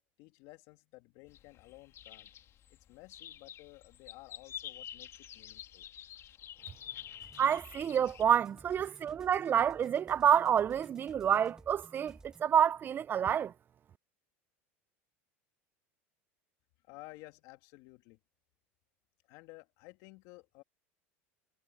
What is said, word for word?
teach lessons that brain can alone can't. It's messy, but uh, they are also what makes it meaningful. I see your point. So you're saying that life isn't about always being right or safe, it's about feeling alive. Uh, yes, absolutely. And uh, I think uh,